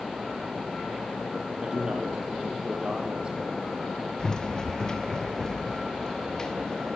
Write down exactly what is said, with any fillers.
I do not. She's with Don.